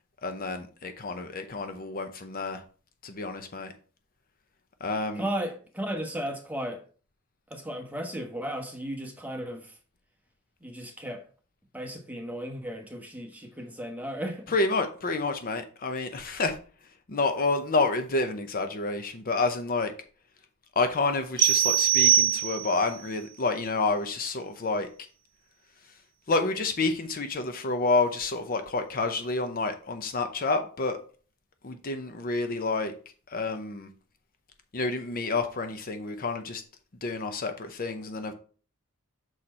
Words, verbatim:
and then it kind of it kind of all went from there. To be honest, mate. Um, can I can I just say that's quite that's quite impressive. Wow, so you just kind of you just kept basically annoying her until she, she couldn't say no. Pretty much, pretty much, mate. I mean, not well, not a bit of an exaggeration, but as in like, I kind of was just like speaking to her, but I hadn't really like you know I was just sort of like, like we were just speaking to each other for a while, just sort of like quite casually on like on Snapchat, but we didn't really like um, you know, we didn't meet up or anything. We were kind of just doing our separate things, and then a